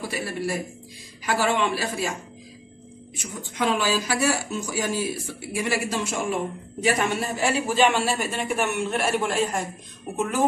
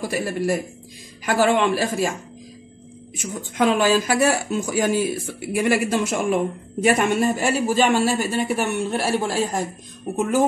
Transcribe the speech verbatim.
قوة الا بالله. حاجه روعه من الاخر يعني. شوفوا سبحان الله يعني حاجه مخ... يعني جميله جدا ما شاء الله. ديت عملناها بقالب ودي عملناها بايدينا كده من غير قالب ولا اي حاجه، وكلهم